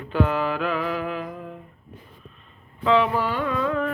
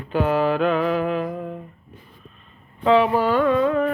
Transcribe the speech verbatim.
তারা আমার